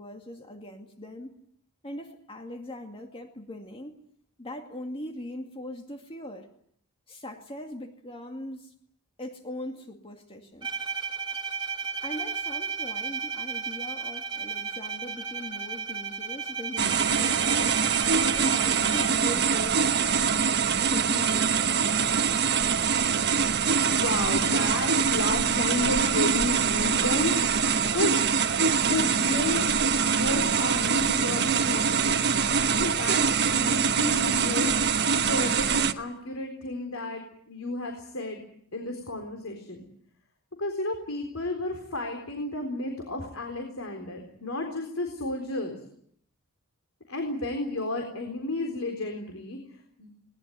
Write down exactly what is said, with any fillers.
versus against them. And if Alexander kept winning, that only reinforced the fear. Success becomes its own superstition. And at some point, the idea of Alexander became more dangerous than the reality. It also made Wow, that last line was very intense. It was very more accurate thing that you have said in this conversation. Because you know, people were fighting the myth of Alexander, not just the soldiers. And when your enemy is legendary,